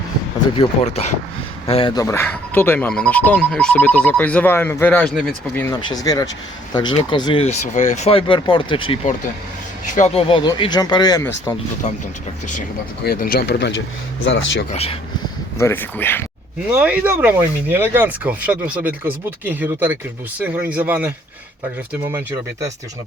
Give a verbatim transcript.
wybił porta. E, dobra, tutaj mamy nasz ton, już sobie to zlokalizowałem, wyraźny, więc powinien nam się zwierać. Także lokalizuję swoje fiber porty, czyli porty światłowodu i jumperujemy stąd do tamtąd. Praktycznie chyba tylko jeden jumper będzie, zaraz się okaże. Weryfikuję. No i dobra, moi mili, elegancko. Wszedłem sobie tylko z budki, routerek już był zsynchronizowany. Także w tym momencie robię test już na